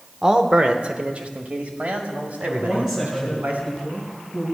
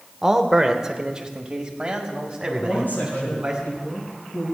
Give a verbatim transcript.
All Burnett took an interest in Katie's plans, and almost everybody.